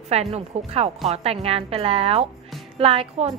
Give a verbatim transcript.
แฟนหนุ่มคุกเข่าขอแต่งงานไปแล้วหลายคน